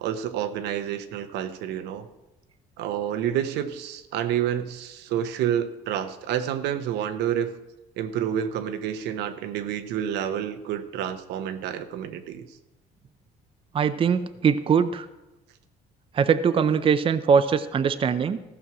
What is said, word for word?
also organizational culture, you know, uh, leaderships, and even social trust. I sometimes wonder if improving communication at individual level could transform entire communities. I think it could. Effective communication fosters understanding,